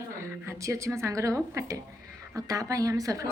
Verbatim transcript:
आज अच्छी मो सांगर बर्थडे आम सरप्राइज